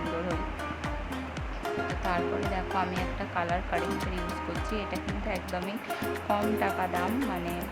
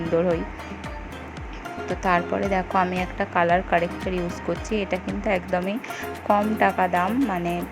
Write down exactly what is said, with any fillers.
সুন্দর হই। তো তারপরে দেখো আমি একটা কালার কারেক্টর ইউজ করছি, এটা কিন্তু একদমই কম টাকা দাম, মানে